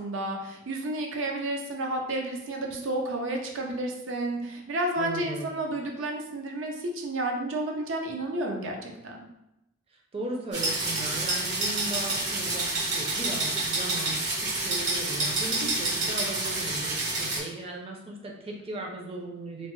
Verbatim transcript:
aslında. Yüzünü yıkayabilirsin, rahatlayabilirsin ya da bir soğuk havaya çıkabilirsin. Biraz bence insanın Doğru. o duyduklarını sindirmesi için yardımcı olabileceğine inanıyorum gerçekten. Doğru söylüyorsun ya. Yani bunun da aslında işte birazcık zaman isteyebilirim. Yani hızlı bir şekilde alabilirim. Hiç kimse ilgilenmez. Sonuçta tepki verme zorunluluğu